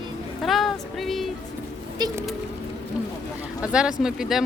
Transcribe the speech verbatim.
Тарас, привіт! А зараз ми підемо